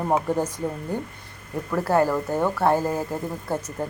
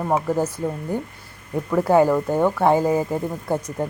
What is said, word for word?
మొగ్గ దశలో ఉంది. ఎప్పుడు కాయలు అవుతాయో, కాయలు అయ్యాకైతే మీకు ఖచ్చితంగా